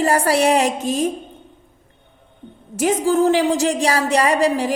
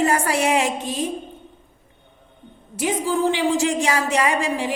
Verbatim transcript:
खुलासा यह है कि जिस गुरु ने मुझे ज्ञान दिया है वह मेरे